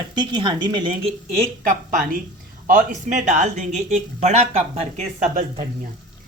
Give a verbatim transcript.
भट्टी की हांडी में लेंगे एक कप पानी और इसमें डाल देंगे एक बड़ा कप भर के सब्ज धनिया।